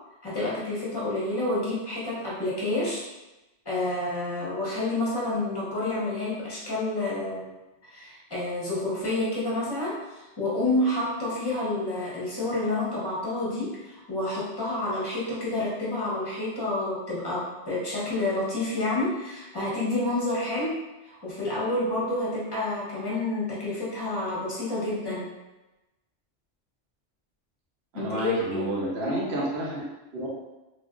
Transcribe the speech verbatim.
هتبقى تكلفتها قليلة، واجيب حتت ابلكاش آه واخلي مثلا النجار يعملها لي باشكال آه زخرفية كده مثلا، واقوم حاطة فيها ال- الصور اللي انا طبعتها دي، واحطها على الحيطة كده، ارتبها على الحيطة تبقى ب- بشكل لطيف يعني، فهتدي منظر حلو. وفي الاول برضو هتبقى كمان تكلفتها بسيطة جدا. انا انت ايه معاك في رأيك؟ الموضوع ده. انا ممكن اقترح عليك